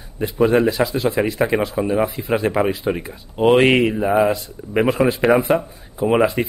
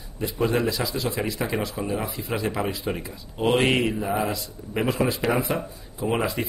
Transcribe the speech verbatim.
después del desastre socialista que nos condenó a cifras de paro históricas. Hoy las vemos con esperanza cómo las cifras